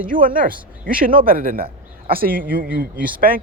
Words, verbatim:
You're a nurse. You should know better than that. I said, you, you, you, you spank